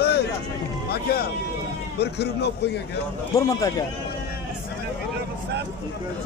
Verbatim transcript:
Aka, bir kiribni olib qo'ying aka. bir ming aka.